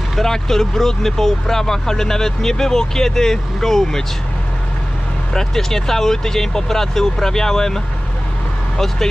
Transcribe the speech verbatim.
Traktor brudny po uprawach, ale nawet nie było kiedy go umyć. Praktycznie cały tydzień po pracy uprawiałem. Od tej